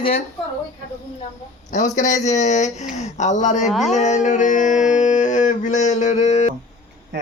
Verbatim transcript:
আল্লাহ রে বিলে এলো রে বিলে এলো রে